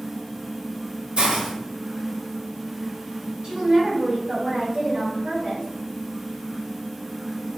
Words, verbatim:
She will never believe but what I did it on purpose.